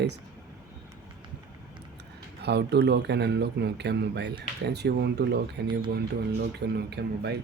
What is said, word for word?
How to lock and unlock Nokia mobile. Friends, you want to lock and you want to unlock your Nokia mobile.